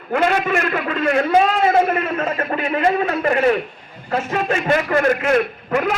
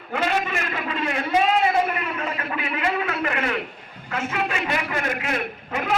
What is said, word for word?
உலகத்தில் இருக்கக்கூடிய எல்லா இடங்களிலும் நடக்கக்கூடிய நிகழ்வு நண்பர்களே, கஷ்டத்தை போக்குவதற்கு